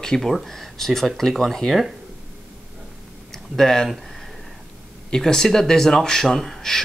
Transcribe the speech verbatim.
keyboard. So if I click on here, then you can see that there's an option